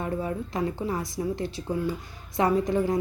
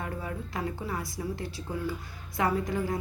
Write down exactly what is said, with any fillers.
ఆడవాడు తనకు నాశనము తెచ్చుకొనును. సామెతల గ్రంథం